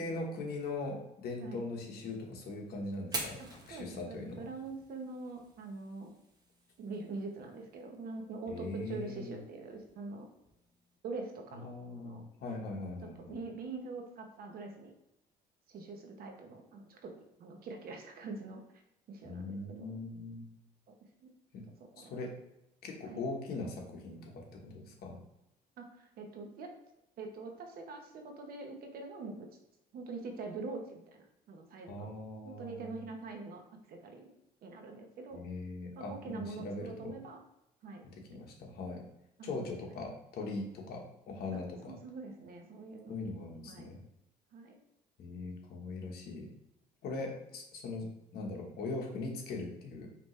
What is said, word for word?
の国の伝統の刺繍とかそういう感じなんですか、特殊さというのは。フランスのあの美術なんですけど、フランスのオートクチュール刺繍っていう、えー、あのドレスとかのちょっとビーズを使ったドレスに刺繍するタイプの、あのちょっとあのキラキラした感じの刺繍なんですけど、そうですね。それ結構大きな作品とかってことですか？あ、えっといや、えっと私が仕事で受けてるのはもう本当にちっちゃいブローチみたいなあのサイズの本当に手のひらサイズのアクセサリーになるんですけど、えーまあ、大きなものを作ろうと思えば、はい、できました。はい。蝶々とか鳥とかお花とか、そうですね、そういうの、そういうのがあるんですね。はい。はい、えー、可愛らしい。これそのなんだろう、お洋服につけるっていう